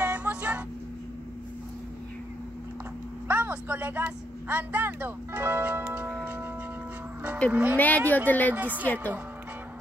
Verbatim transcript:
emoción. Vamos, colegas, andando. En medio del desierto.